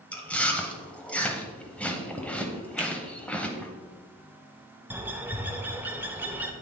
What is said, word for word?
(no speech)